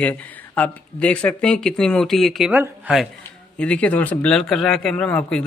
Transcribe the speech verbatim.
है। आप देख सकते हैं कितनी मोटी ये केबल है। ये देखिए थोड़ा सा ब्लर कर रहा है कैमरा में आपको।